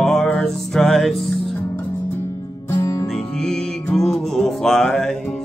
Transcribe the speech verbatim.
Stars and stripes and the eagle flies.